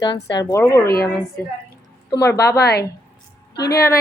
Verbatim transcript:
তো আনছে আর বড় বড়ই আনছে তোমার বাবাই কিনে আনা